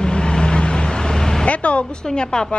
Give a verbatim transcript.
Eto, gusto niya, Papa.